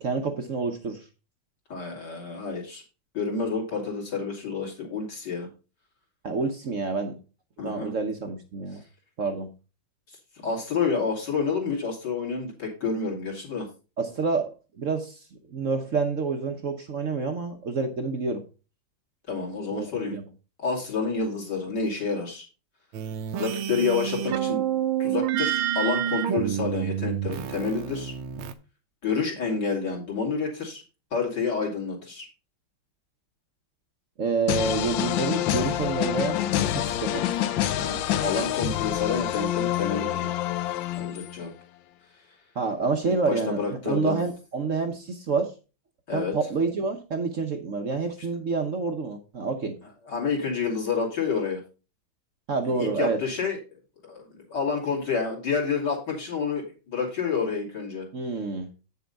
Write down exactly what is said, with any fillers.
kendi kopyasını oluşturur. Hayır. Görünmez olup haritada serbestçe dolaştı. Ultisi ya. Ha, ultisi mi ya? Ben tamam özelliği sanmıştım ya. Pardon. Astra ya. Astra oynadın mı hiç? Astra oynayanı pek görmüyorum gerçi de. Astra biraz nerflendi. O yüzden çok kişi oynamıyor ama özelliklerini biliyorum. Tamam o zaman sorayım. Astra'nın yıldızları ne işe yarar? Rakipleri yavaşlatmak için tuzaktır. Alan kontrolü sağlayan yeteneklerin temelidir. Görüş engelleyen duman üretir. Haritayı aydınlatır. Eee... Alan kontrolü sağlayan yeteneklerin temelidir. Olacak cevap. Ha ama şey var Başta yani. Onda hem, onda hem sis var. Hem evet. Patlayıcı var. Hem de içine çekme var. Yani hepsinin bir anda ordu mu? Ha okey. Ama ilk önce yıldızları atıyor ya oraya. Ha doğru. İlk yaptığı evet. şey alan kontrolü yani. Diğerlerini atmak için onu bırakıyor ya oraya ilk önce. Hmm.